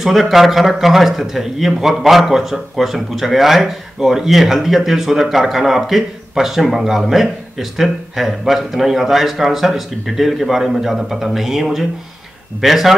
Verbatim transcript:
शोधक कारखाना कहाँ स्थित है? ये बहुत बार क्वेश्चन पूछा गया है और ये हल्दिया तेल शोधक कारखाना आपके पश्चिम बंगाल में स्थित है। बस इतना ही आता है इसका आंसर। इसकी डिटेल के बारे में ज़्यादा पता नहीं है मुझे। वैशाली